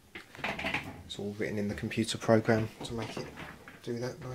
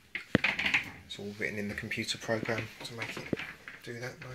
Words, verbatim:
It's all written in the computer program to make it do that.